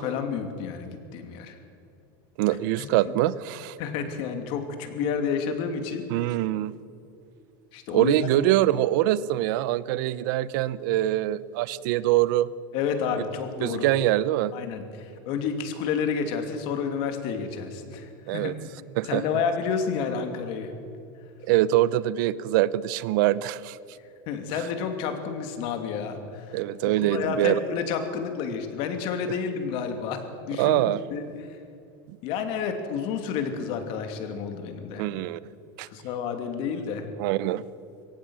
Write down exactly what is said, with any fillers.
falan mı yoktu yani gittiğim yer. Na- yüz kat mı? Evet yani çok küçük bir yerde yaşadığım için Hmm. işte o Orayı yüzden görüyorum. O orası mı ya? Ankara'ya giderken e, Aşti'ye doğru evet abi çok gözüken doğru. yer değil mi? Aynen. Önce İkiz Kuleleri geçersin sonra üniversiteye geçersin. Evet. Sen de bayağı biliyorsun yani Ankara'yı. Evet, orada da bir kız arkadaşım vardı. Sen de çok çapkın mısın abi ya? Evet, Okul öyleydim bir hayatı hep ara. böyle çapkınlıkla geçti. Ben hiç öyle değildim galiba. Aa. Düşününce. Yani evet uzun süreli kız arkadaşlarım oldu benim de. Hmm. Kısa vadeli değil de. Aynen.